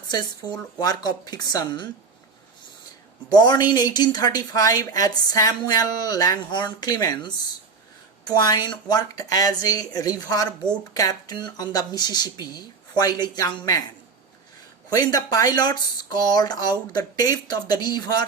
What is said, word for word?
successful work of fiction. Born in eighteen thirty-five as Samuel Langhorne Clemens, Twain worked as a river boat captain on the Mississippi while a young man. When the pilots called out the depth of the river